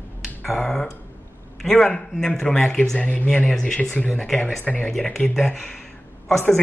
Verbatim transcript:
Uh, nyilván nem tudom elképzelni, hogy milyen érzés egy szülőnek elveszteni a gyerekét, de azt azért